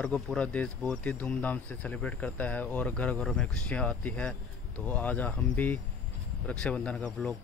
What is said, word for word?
को पूरा देश बहुत ही धूमधाम से सेलिब्रेट करता है और घर घरों में खुशियाँ आती है। तो आज हम भी रक्षाबंधन का व्लॉग